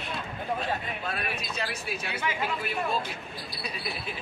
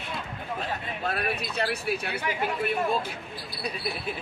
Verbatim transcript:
Para rin si Charis Day. Charis Day, pin ko yung book.